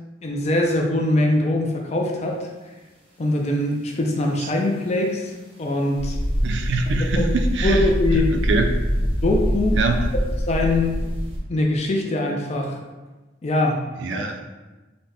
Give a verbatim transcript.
in sehr, sehr hohen Mengen Drogen verkauft hat, unter dem Spitznamen Shiny Flakes. Und wurde die okay. Doku ja. seine Geschichte einfach, ja, ja.